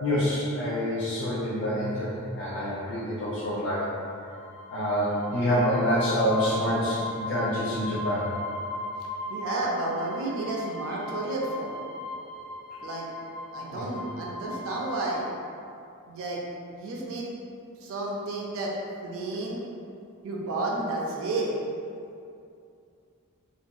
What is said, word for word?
news I saw it in the internet and I read it also online. Uh, you have a lots of smart s- gadgets in Japan. Yeah, but why we need a smart toilet for? Like, I don't understand why. Like, you just need something that clean your butt and that's it.